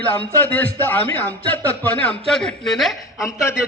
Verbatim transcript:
आमचा देश तर आम्ही आमच्या तत्वाने आमच्या घटनेने आमचा देश